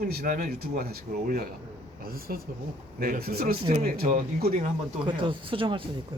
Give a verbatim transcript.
분이 지나면 유튜브가 다시 그걸 올려요. 알았어. 네, 스스로 스트리밍 저 인코딩을 한번 또 해요. 그것도 수정할 수 있고.